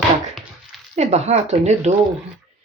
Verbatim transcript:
Так, не багато, не довго.